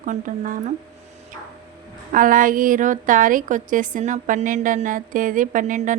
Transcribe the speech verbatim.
అనుకుంటున్నాను. అలాగే ఈరోజు తారీఖు వచ్చేసిన పన్నెండవ తేదీ పన్నెండవ